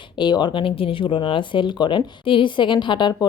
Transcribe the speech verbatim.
এই অর্গানিক জিনিসগুলো ওনারা সেল করেন। তিরিশ সেকেন্ড হাঁটার পর